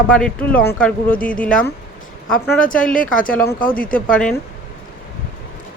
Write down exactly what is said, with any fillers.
আবার একটু লঙ্কার গুঁড়ো দিয়ে দিলাম। আপনারা চাইলে কাঁচা লঙ্কাও দিতে পারেন।